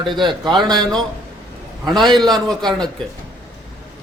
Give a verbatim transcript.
ಮಾಡಿದೆ. ಕಾರಣ ಏನು? ಹಣ ಇಲ್ಲ ಅನ್ನುವ ಕಾರಣಕ್ಕೆ